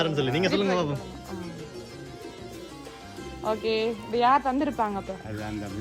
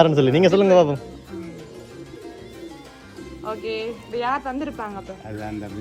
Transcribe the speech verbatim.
சொல்லு நீங்க சொல்லுங்க பாப்போம். ஓகே, யார் தந்திருப்பாங்க?